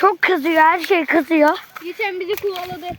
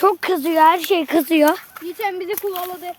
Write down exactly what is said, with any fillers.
Çok kızıyor, her şey kızıyor. Geçen bizi kovaladı.